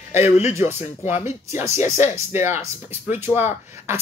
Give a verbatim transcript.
a religious in Kwame. Yes, yes, yes, there are spiritual